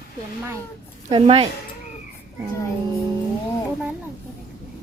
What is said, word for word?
เพื่อนใหม่เพื่อนใหม่ใช่ประมาณนั้น